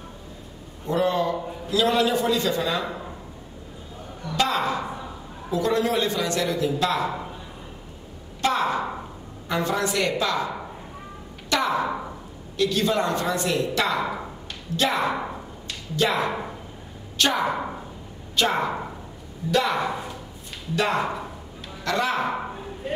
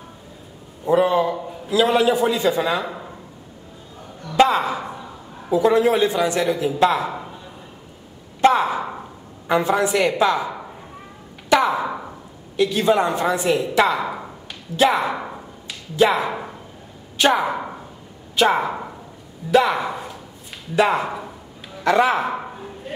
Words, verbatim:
oro nyamala nya foli fe fana ba o ko nyo le français do tin ba pas en français pas ta équivalent en français ta ga ga cha cha da da ra